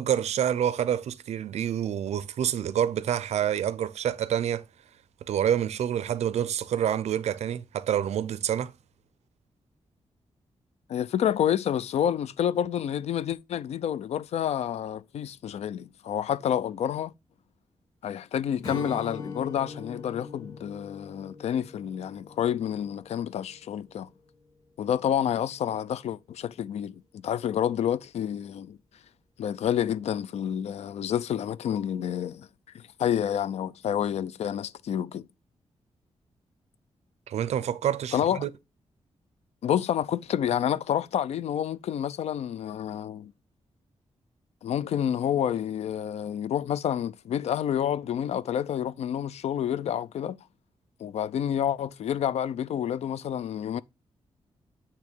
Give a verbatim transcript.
أجر الشقة اللي هو خدها فلوس كتير دي وفلوس الإيجار بتاعها يأجر في شقة تانية وتبقى قريبة من شغل لحد ما الدنيا تستقر عنده ويرجع تاني حتى لو لمدة سنة. هي فكرة كويسة، بس هو المشكلة برضو إن هي دي مدينة جديدة والإيجار فيها رخيص مش غالي، فهو حتى لو أجرها هيحتاج يكمل على الإيجار ده عشان يقدر ياخد آه، تاني في ال- يعني قريب من المكان بتاع الشغل بتاعه. وده طبعا هيأثر على دخله بشكل كبير. انت عارف الإيجارات دلوقتي بقت غالية جدا في ال- بالذات في الأماكن ال- الحية يعني أو الحيوية اللي فيها ناس كتير وكده. طب أنت مفكرتش فأنا في بق- حد؟ بص أنا كنت ب- يعني أنا اقترحت عليه إن هو ممكن مثلا آه، ممكن هو ي- يروح مثلا في بيت أهله يقعد يومين أو ثلاثة، يروح منهم الشغل ويرجع وكده، وبعدين يقعد في يرجع بقى لبيته وولاده مثلا يومين